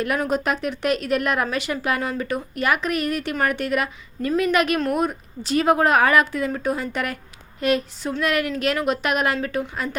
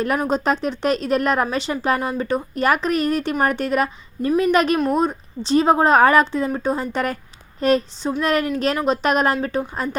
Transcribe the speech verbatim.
ಎಲ್ಲನೂ ಗೊತ್ತಾಗ್ತಿರುತ್ತೆ ಇದೆಲ್ಲ ರಮೇಶನ್ ಪ್ಲಾನು ಅಂದ್ಬಿಟ್ಟು. ಯಾಕ್ರಿ ಈ ರೀತಿ ಮಾಡ್ತಿದ್ದೀರಾ, ನಿಮ್ಮಿಂದಾಗಿ ಮೂರು ಜೀವಗಳು ಹಾಳಾಗ್ತಿದೆ ಅಂದ್ಬಿಟ್ಟು ಅಂತಾರೆ. ಏ ಸುಮ್ಮನೆ ನಿನಗೇನು ಗೊತ್ತಾಗಲ್ಲ ಅಂದ್ಬಿಟ್ಟು ಅಂತ